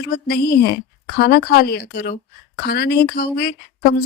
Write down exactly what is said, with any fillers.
जरूरत नहीं है, खाना खा लिया करो। खाना नहीं खाओगे कमजोर